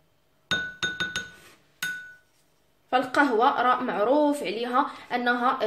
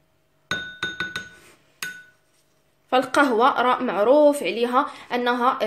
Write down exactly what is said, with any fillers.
فالقهوة راه معروف عليها انها